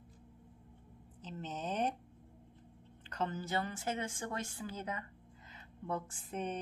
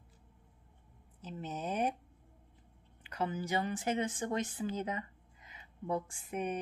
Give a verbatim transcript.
이 맥 검정색을 쓰고 있습니다. 먹색